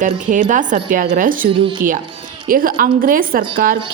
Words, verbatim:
करखेदा सत्याग्रह शुरू किया। यह अंग्रेज सरकार